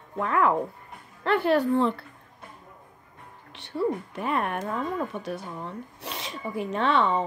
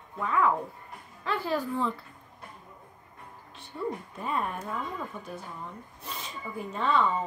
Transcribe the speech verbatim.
Wow. Actually, doesn't look too bad. I'm gonna put this on. Okay, now